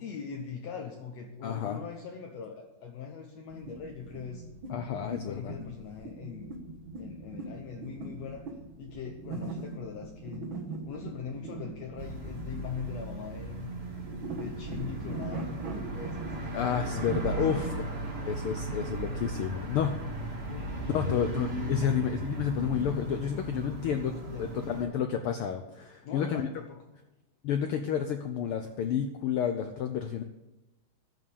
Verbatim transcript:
Sí, identificables, como que uno, uno no ha Ajá, visto anime, pero alguna vez ha visto una imagen de Rey, yo creo es ajá, es icónica del verdad. personaje en, en, en el anime, es muy, muy buena. Y que, bueno, no sé si te acordarás que uno se sorprende mucho al ver que Rey es la imagen de la mamá de, de Shinji clonada como mil veces. Ah, es verdad. Uf, eso es, eso es loquísimo. No, no, todo, todo- ese anime, ese anime se pone muy loco. Yo, yo siento que yo no entiendo t- Ya. totalmente lo que ha pasado. Yo No, siento que, a no, mí- yo tampoco. yo siento que hay que verse como las películas, las otras versiones